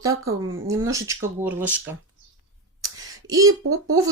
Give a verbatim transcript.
так немножечко горлышко. И по поводу